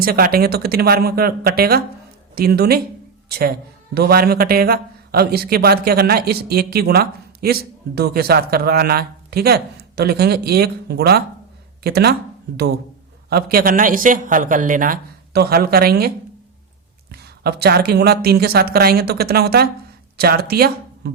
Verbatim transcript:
से काटेंगे तो कितनी बार में कटेगा, तीन दूनी छः, दो बार में कटेगा। अब इसके बाद क्या करना है, इस एक की गुणा इस दो के साथ कर आना है, ठीक है। तो लिखेंगे एक गुणा कितना, दो। अब क्या करना है, इसे हल कर लेना है, तो हल करेंगे। अब चार की गुणा तीन के साथ कराएंगे तो कितना होता है, चार तिया